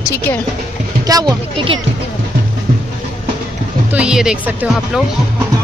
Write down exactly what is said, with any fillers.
ठीक है, क्या हुआ टिकट? तो ये देख सकते हो आप लोग।